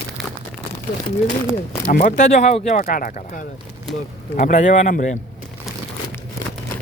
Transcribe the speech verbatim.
આ મગતા જો હાવ કેવા કાળા કાળા આપણા જેવા નંબર એમ